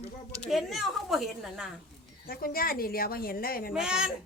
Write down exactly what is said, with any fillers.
เห็นแนวเขาบ่เห็นน่ะนะแต่คุณย่านี่เลี้ยวมาเห็นเลยแม่น